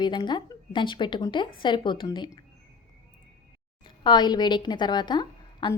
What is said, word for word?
ఈ విధంగా దంచి పెట్టుకుంటే సరిపోతుంది. ఆయిల్ వేడెక్కిన తర్వాత